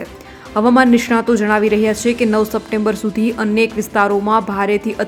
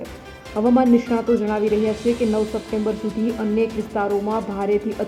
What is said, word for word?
હવામાન નિષ્ણાતો જણાવી રહ્યા છે કે નવ સપ્ટેમ્બર સુધી અનેક વિસ્તારોમાં ભારેથી